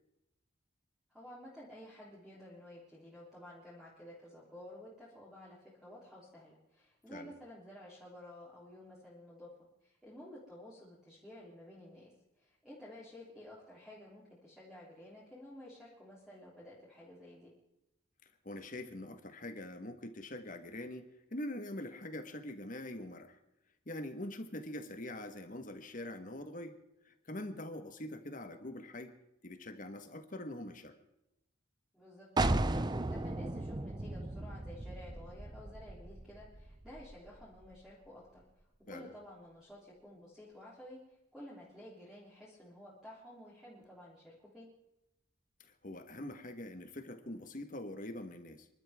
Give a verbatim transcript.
هو عامةً أي حد بيقدر إن هو يبتدي لو طبعًا جمّع كده كذا جار واتفقوا بقى على فكرة واضحة وسهلة، زي فعلا. مثلًا زرع شجرة أو يوم مثلًا للنضافة، المهم التواصل والتشجيع اللي ما بين الناس. أنت بقى شايف إيه أكتر حاجة ممكن تشجع جيرانك إن هم يشاركوا مثلًا لو بدأت بحاجة زي دي؟ وأنا شايف إن أكتر حاجة ممكن تشجع جيراني إننا نعمل الحاجة بشكل جماعي ومرح، يعني ونشوف نتيجة سريعة زي منظر الشارع إن هو اتغير. كمان دعوة بسيطة كده على جروب الحي دي بتشجع الناس أكتر إن هم يشاركوا. بالضبط كده، لمّا الناس تشوف نتيجة بسرعة زي شارع اتغير أو زرع جديد كده، ده هيشجعهم إن هم يشاركوا أكتر، وكل فعلا. طبعًا ما النشاط يكون بسيط وعفوي، كل ما هتلاقي الجيران يحسوا إن هو بتاعهم ويحبوا طبعًا يشاركوا فيه. هو أهم حاجة إن الفكرة تكون بسيطة وقريبة من الناس،